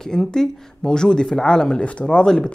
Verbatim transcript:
انت موجودة في العالم الافتراضي اللي